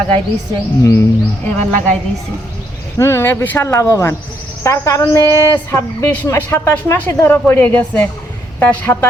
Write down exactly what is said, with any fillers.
লাগাই দিয়েছে, এবার লাগাই দিয়েছে। হুম এ বিশাল লাভবান, তার কারণে ছাব্বিশ মাস সাতাশ মাসে ধরো পড়ে গেছে, তার সাতাশ